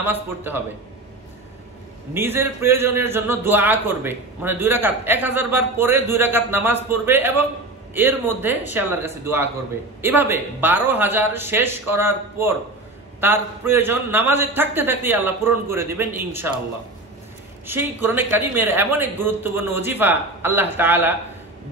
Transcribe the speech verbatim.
নামাজ পড়তে হবে, নিজের প্রয়োজনের জন্য দোয়া করবে, মানে দুই রাকাত এক হাজার বার পরে দুই রাকাত নামাজ পড়বে এবং এর মধ্যে সে আল্লাহর কাছে দোয়া করবে। এভাবে বারো হাজার শেষ করার পর তার প্রয়োজন নামাজে থাকতে থাকতে আল্লাহ পূরণ করে দিবেন ইনশাআল্লাহ। সেই কোরআনে কারিমের এমন এক গুরুত্বপূর্ণ ওজিফা আল্লাহ তাআলা